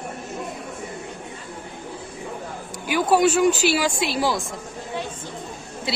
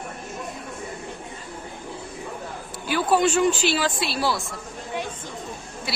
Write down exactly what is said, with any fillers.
E o conjuntinho assim, moça?